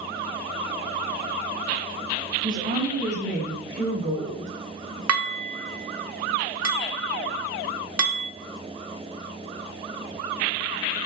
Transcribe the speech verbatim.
His army is ready. Field goal.